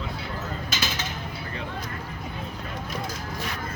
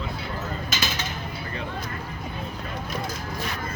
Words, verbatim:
I got